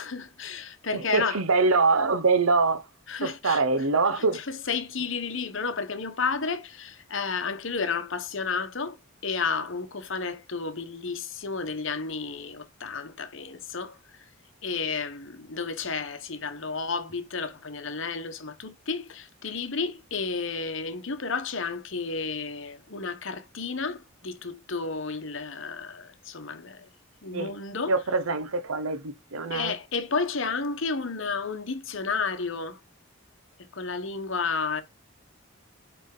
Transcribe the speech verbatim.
Perché no, bello, bello tostarello. sei chili di libro, no? Perché mio padre, eh, anche lui era un appassionato e ha un cofanetto bellissimo degli anni ottanta, penso, e, dove c'è, sì, dallo Hobbit, la Compagnia dell'Anello, insomma tutti, tutti i libri, e in più però c'è anche una cartina di tutto il, insomma, il Sì, mondo. io ho presente quale edizione. E, e poi c'è anche un, un dizionario eh, con la lingua